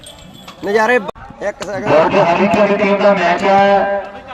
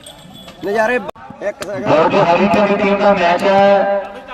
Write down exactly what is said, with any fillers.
ਨਜ਼ਾਰੇ ਇੱਕ ਸੈਕਿੰਡ। ਹਰੀ ਟੀਮ ਦਾ ਮੈਚ ਹੈ।